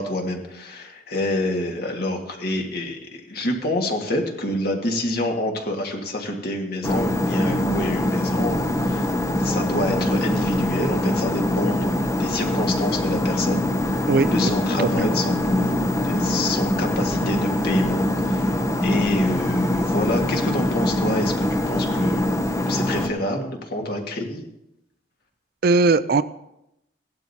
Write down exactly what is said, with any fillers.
toi-même. Euh, alors, et, et je pense en fait que la décision entre ach- s'acheter une maison ou bien louer une maison, ça doit être individuel. En fait, ça dépend de- des circonstances de la personne, Oui, de son tout à fait. travail, de son, de son capacité de paiement. Et euh, voilà, qu'est-ce que tu en penses toi? Est-ce que tu penses que c'est préférable de prendre un crédit? Euh, en-